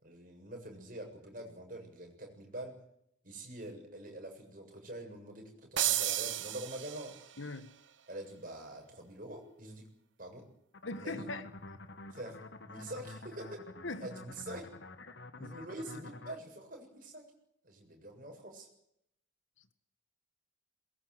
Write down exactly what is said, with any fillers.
Une meuf, elle me disait à Copenhague, vendeur, il gagne quatre mille balles. Ici, elle, elle, elle a fait des entretiens, ils m'ont demandé des prétentions salariales. Vendeur au magasin. Mm. Elle a dit, bah, trois mille euros. Ils ont dit, pardon. Frère, mille cinq. Elle a dit, mille cinq. Le loyer, c'est mille balles, je vais faire quoi avec mille cinq? J'ai dit, mais bienvenue en France.